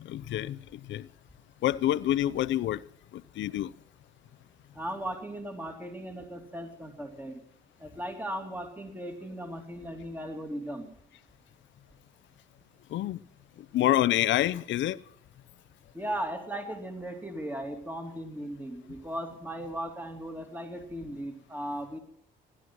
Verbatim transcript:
Okay, okay. What do what do you what do you work? What do you do? I'm working in the marketing and the sales consultant. It's like I'm working creating the machine learning algorithm. Oh, more on A I, is it? Yeah, it's like a generative A I prompt engineering because my work and role is like a team lead uh, with